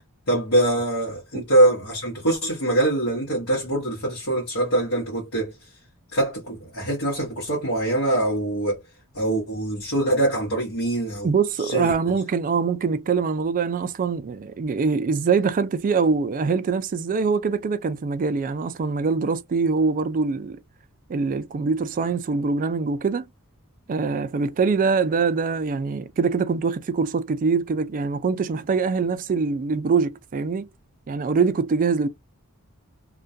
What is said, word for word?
طب آه، انت عشان تخش في مجال ال- انت الداشبورد اللي فات الشغل اللي انت اشتغلت عليه ده، انت كنت خدت اهلت نفسك بكورسات معينه، او او الشغل ده جاك عن طريق مين، او بص، الشغل آه، ده؟ ممكن اه ممكن نتكلم عن الموضوع ده. يعني انا اصلا آه، ازاي دخلت فيه او اهلت نفسي ازاي، هو كده كده كان في مجالي. يعني انا اصلا مجال دراستي هو برضو ال- ال- الكمبيوتر ساينس والبروجرامينج وكده. آه، فبالتالي ده ده ده يعني كده كده كنت واخد فيه كورسات كتير كده، يعني ما كنتش محتاج اهل نفسي لل- للبروجكت، فاهمني؟ يعني اوريدي كنت جاهز